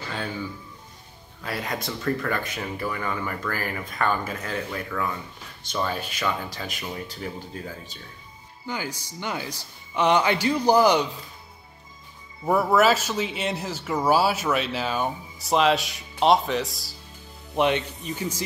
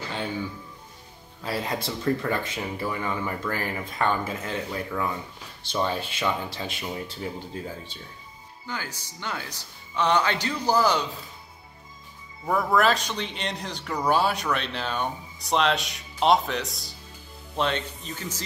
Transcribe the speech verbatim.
I'm, I had had some pre-production going on in my brain of how I'm going to edit later on, so I shot intentionally to be able to do that easier. Nice, nice. Uh, I do love, we're, we're actually in his garage right now, slash office. Like, you can see